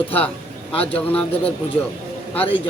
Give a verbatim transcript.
তথা আজ জগন্নাথ দেবের পুজো। আর এই